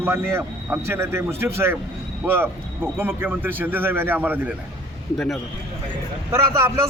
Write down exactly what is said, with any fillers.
माननीय आमचे नेते मुश्रीफ साहेब व उपमुख्यमंत्री शिंदे साहेब यांनी आम्हाला दिलेला आहे. धन्यवाद. तर आता आपल्या